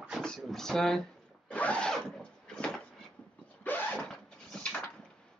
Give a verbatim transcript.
see on the side.